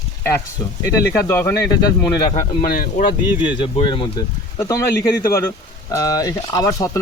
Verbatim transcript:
একশো, এটা লেখার দরকার নেই, এটা জাস্ট মনে রাখা, মানে ওরা দিয়ে দিয়েছে বইয়ের মধ্যে, তো তোমরা লিখে দিতে পারো। আবার সতেরো